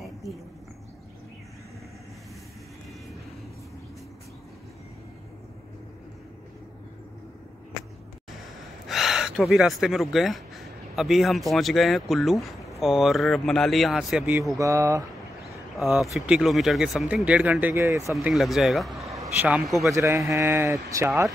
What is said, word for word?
এক দিলাম। तो अभी रास्ते में रुक गए हैं। अभी हम पहुंच गए हैं कुल्लू और मनाली यहाँ से अभी होगा फिफ्टी किलोमीटर के समथिंग, डेढ़ घंटे के समथिंग लग जाएगा। शाम को बज रहे हैं चार